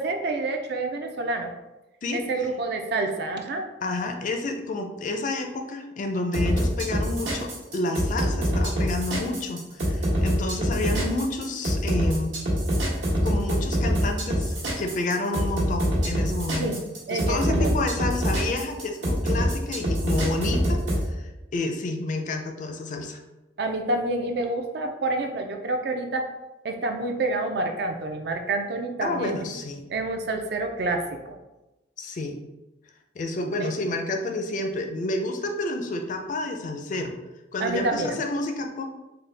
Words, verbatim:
y de hecho es venezolano. Sí. Ese grupo de salsa, ajá. Ajá, es como esa época en donde ellos pegaron mucho, la salsa estaba pegando mucho. Entonces había muchos, eh, como muchos cantantes que pegaron un montón en ese momento. Sí. Pues todo ese tipo de salsa vieja, que es como clásica y como bonita, eh, sí, me encanta toda esa salsa. A mí también, y me gusta, por ejemplo, yo creo que ahorita está muy pegado Marc Anthony. Marc Anthony también ah, bueno, sí. es un salsero clásico. Sí, eso, bueno, sí, Marc Anthony siempre. Me gusta, pero en su etapa de salsero. Cuando ya empezó a hacer música pop,